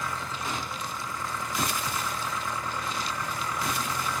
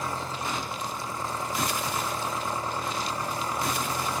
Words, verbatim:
(no speech)